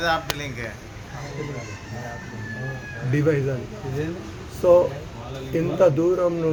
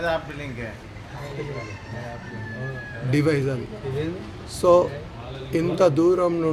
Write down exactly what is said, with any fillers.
Device అని. So ఇంత దూరం